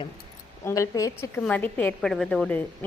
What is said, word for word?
உங்கள் பேச்சுக்கு மதிப்பு ஏற்படுவதோடு